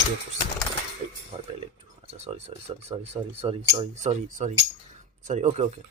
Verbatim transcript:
ঘর পেলে একটু আচ্ছা sorry sorry sorry sorry sorry sorry sorry sorry sorry sorry okay ওকে